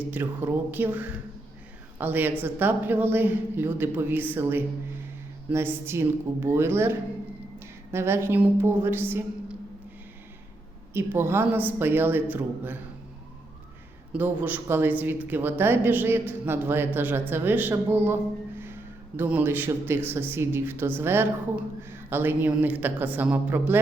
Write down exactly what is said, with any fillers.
трьох років, але як затаплювали, люди повісили на стінку бойлер на верхньому поверсі і погано спаяли труби. Довго шукали, звідки вода біжить, на два етажа це вище було. Думали, що в тих сусідів, хто зверху, але ні, в них така сама проблема.